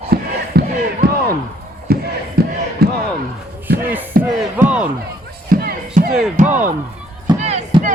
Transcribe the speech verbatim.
Wszyscy won! Won! Wszyscy won! Wszyscy won!